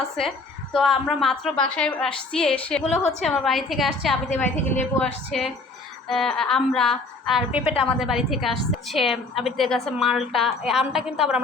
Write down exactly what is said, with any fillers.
আছে। তো আমরা মাত্র বাসায় আসছি, সেগুলো হচ্ছে আমার বাড়ি থেকে আসছে, আবিদের বাড়ি থেকে লেবু আসছে, আমরা আর পেঁপেটা আমাদের বাড়ি থেকে আসছে, আবিদের গাছে মালটা, এই আমটা কিন্তু আবার